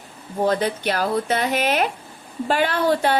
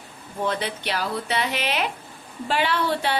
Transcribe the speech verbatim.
वो अदद क्या होता है? बड़ा होता